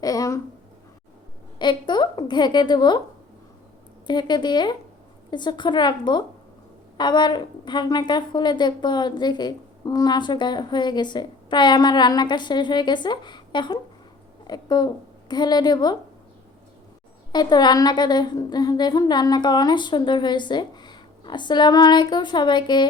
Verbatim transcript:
একটু ঢেকে দেব, ঢেকে দিয়ে কিছুক্ষণ রাখবো। আবার ঢাকনাটা খুলে দেখবো, দেখি মাংস হয়ে গেছে। প্রায় আমার রান্নাটা শেষ হয়ে গেছে। এখন একটু ঢেলে দেব। এই তো রান্নাটা দেখুন, রান্নাটা অনেক সুন্দর হয়েছে। আসসালামু আলাইকুম সবাইকে।